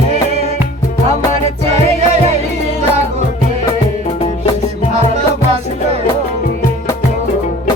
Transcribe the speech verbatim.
জগতে আমার চেয়ে এই জগতে ভালোবাসলো